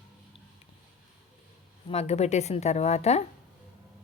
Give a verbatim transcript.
మగ్గబెట్టేసిన తర్వాత